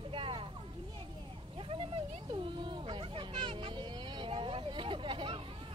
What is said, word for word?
Enggak. Gini ya dia. Ya kan emang gitu.